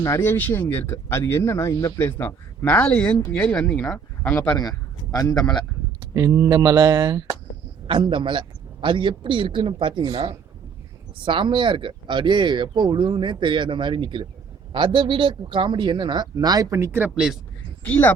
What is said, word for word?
நிறைய விஷயம் இங்கே இருக்குது. அது என்னன்னா இந்த பிளேஸ் தான். மேலே ஏன் ஏறி வந்தீங்கன்னா அங்கே பாருங்கள் அந்த மலை, இந்த மலை, அந்த மலை அது எப்படி இருக்குன்னு பார்த்தீங்கன்னா செம்மையாக இருக்குது. அப்படியே எப்போ விழுவுன்னே தெரியாத மாதிரி நிற்குது. அதை விட காமெடி என்னன்னா நான் இப்போ நிற்கிற பிளேஸ் கீழே